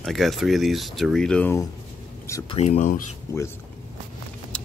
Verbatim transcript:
I got three of these Dorito Supremos with